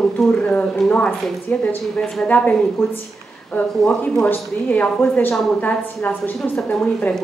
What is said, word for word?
un tur în noua secție, deci îi veți vedea pe micuți cu ochii voștri. Ei au fost deja mutați la sfârșitul săptămânii trecute.